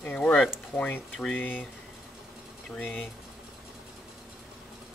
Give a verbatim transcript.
And we're at zero point three three